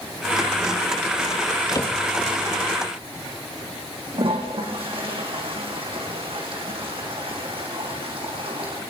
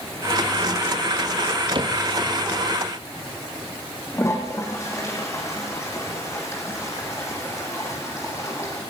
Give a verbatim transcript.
(no speech)